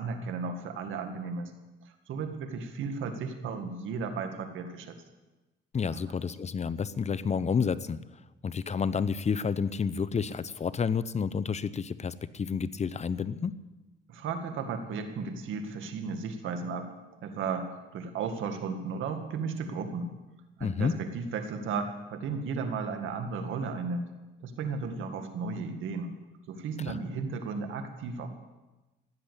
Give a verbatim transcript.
Anerkennung auch für alle angenehm ist. So wird wirklich Vielfalt sichtbar und jeder Beitrag wertgeschätzt. Ja, super, das müssen wir am besten gleich morgen umsetzen. Und wie kann man dann die Vielfalt im Team wirklich als Vorteil nutzen und unterschiedliche Perspektiven gezielt einbinden? Fragt etwa bei Projekten gezielt verschiedene Sichtweisen ab, etwa durch Austauschrunden oder auch gemischte Gruppen. Ein Mhm. Perspektivwechseltag, bei dem jeder mal eine andere Rolle einnimmt, das bringt natürlich auch oft neue Ideen. So fließen dann Klar. die Hintergründe aktiv auf.